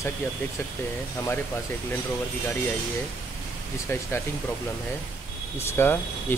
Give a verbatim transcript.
जैसा कि आप देख सकते हैं हमारे पास एक लैंड रोवर की गाड़ी आई है जिसका स्टार्टिंग प्रॉब्लम है। इसका